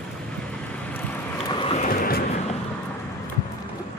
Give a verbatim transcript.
(no speech)